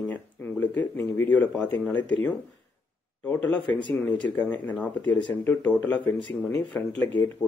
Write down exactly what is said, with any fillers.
உங்களுக்கு நீங்கள் வீடியோவில் பார்த்தீங்கனாலே தெரியும். டோட்டலாக ஃபென்சிங் பண்ணி வச்சுருக்காங்க. இந்த நாற்பத்தி ஏழு சென்ட்டு டோட்டலாக ஃபென்சிங் பண்ணி ஃப்ரண்ட்டில் கேட் போட்டு